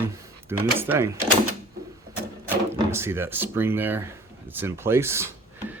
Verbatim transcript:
doing its thing. You can see that spring there, it's in place.